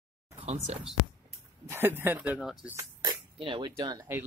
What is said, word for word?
concept. They're not just, you know, we're done. Hey,